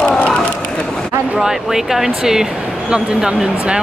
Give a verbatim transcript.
Right, we're going to London Dundons now.